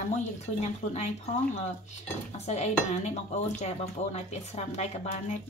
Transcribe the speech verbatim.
mỗi những thôi nhằm luôn ai phong ở xây ấy mà nên bằng ôn chè bằng ôn này tiệt sầm đây cả ba này